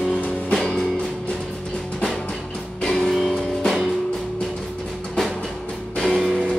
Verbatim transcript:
(no speech)